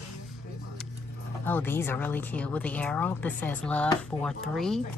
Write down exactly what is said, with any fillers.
Oh, these are really cute with the arrow that says love for three.